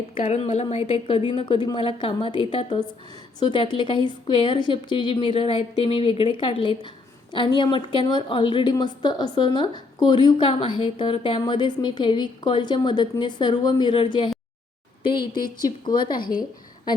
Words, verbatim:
कारण मला माहीत आहे कधी ना कधी मला कामात येतातच. सो त्यातले काही स्क्वेअर शेपचे जे मिरर आहेत ते मी वेगळे काढलेत आणि या मटक्यांवर ऑलरेडी मस्त असं ना कोरीव काम आहे. तर त्यामध्येच मी फेविकॉलच्या मदतीने सर्व मिरर जे आहे ते इथे चिपकवत आहे.